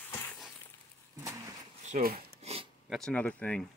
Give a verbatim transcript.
So that's another thing.